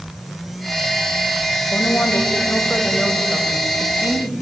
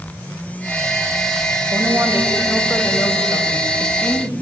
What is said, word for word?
On the one that took no further notice of him, it seemed